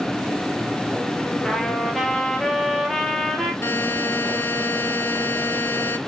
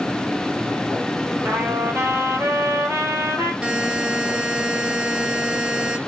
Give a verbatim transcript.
(no speech)